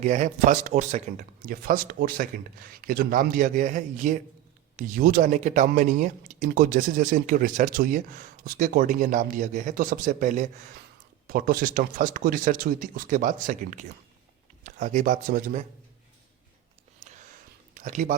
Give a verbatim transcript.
गया है फर्स्ट और सेकंड। ये फर्स्ट और सेकंड ये जो नाम दिया गया है ये यूज आने के टर्म में नहीं है, इनको जैसे जैसे इनकी रिसर्च हुई है उसके अकॉर्डिंग ये नाम दिया गया है। तो सबसे पहले फोटो सिस्टम फर्स्ट को रिसर्च हुई थी, उसके बाद सेकंड की। आगे बात समझ में। अगली बात